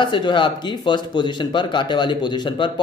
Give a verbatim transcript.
से जो है आपकी फर्स्ट पोजीशन पर, कांटे वाली पोजीशन पर